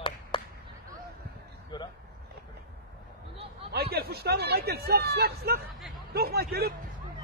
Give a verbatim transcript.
مايكل فوش تمام مايكل سلخ سلخ سلخ دوخ مايكل